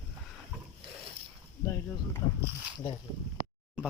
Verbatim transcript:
Dahil sa utak. Dahil.